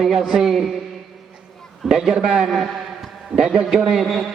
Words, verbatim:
Yasir, Danger Man, Danger Johnny.